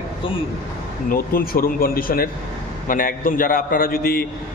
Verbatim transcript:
একদম নতুন শোরুম কন্ডিশনের, মানে একদম যারা আপনারা যদি